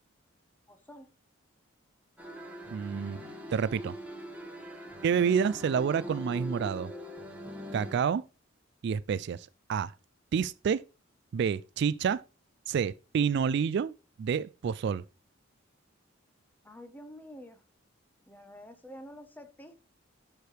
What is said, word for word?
Mm, te repito. ¿Qué bebida se elabora con maíz morado? Cacao y especias. A. Tiste. B. Chicha. C. Pinolillo. D. Pozol. Ay, Dios mío. Ya ves, eso ya no lo sé, ti.